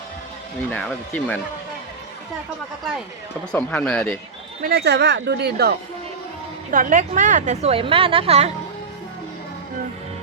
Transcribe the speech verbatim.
นี่หนาเราจะจิ้มมันใช่เข้ามาใกล้ๆเขาผสมพันธุ์มาดิไม่แน่ใจว่าดูดิดอกดอกเล็กมากแต่สวยมากนะคะ